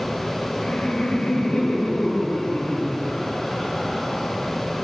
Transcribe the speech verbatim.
(no speech)